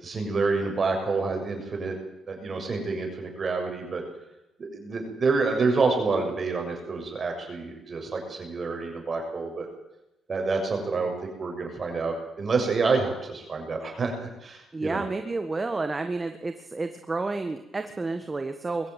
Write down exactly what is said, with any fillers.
the singularity in a black hole has infinite, uh, you know, same thing, infinite gravity. But th- th- there, uh, there's also a lot of debate on if those actually exist, like the singularity in a black hole. But that, that's something I don't think we're going to find out unless A I helps us find out. you Yeah, know, maybe it will, and I mean, it's it's it's growing exponentially. It's so